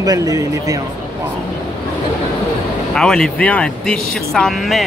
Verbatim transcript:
Belles les, les V un. Wow. Ah ouais, les V un, elles déchirent sa mère.